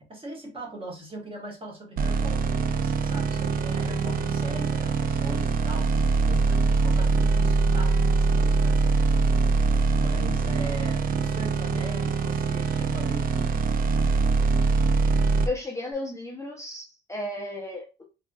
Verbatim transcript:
Essa, esse papo nosso, assim, eu queria mais falar sobre performance, sabe? Sobre como é acontecer, gravações e tal. Depois a gente voltar tudo isso, tá? Mas, é, o Senhor dos Anéis, você chegou a ler? Eu cheguei a ler os livros, é,